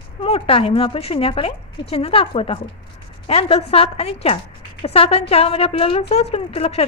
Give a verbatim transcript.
मोठा आहे म्हणून आपण शून्याकडे हे चिन्ह दाखवत आहोत. यानंतर सात आणि चार, सात आणि चार मध्ये आपल्याला सहजपणे लक्षात